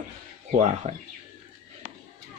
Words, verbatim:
খোৱা হয়।